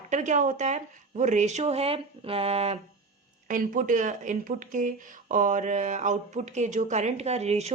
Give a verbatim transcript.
factor क्या होता है, वो रेशो है इनपुट इनपुट के और आउटपुट के जो करंट का रेशो